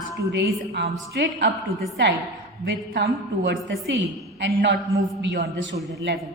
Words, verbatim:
to raise arm straight up to the side with thumb towards the ceiling and not move beyond the shoulder level.